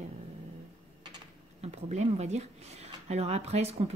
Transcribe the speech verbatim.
un problème, on va dire. Alors après, ce qu'on peut